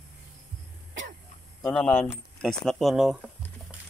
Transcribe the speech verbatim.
Ito naman, next na puno.